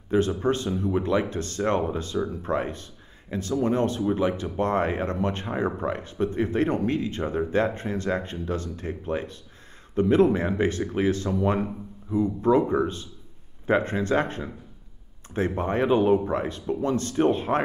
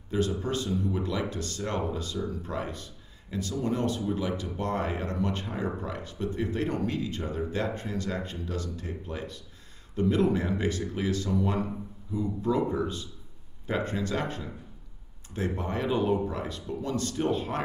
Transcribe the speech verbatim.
There's a person who would like to sell at a certain price and someone else who would like to buy at a much higher price. But if they don't meet each other, that transaction doesn't take place. The middleman basically is someone who brokers that transaction. They buy at a low price, but one still higher